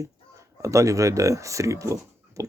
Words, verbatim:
а далі вже йде срібло по